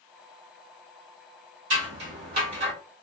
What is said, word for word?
(no speech)